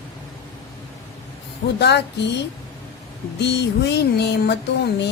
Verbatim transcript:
खुदा की दी हुई नेमतों में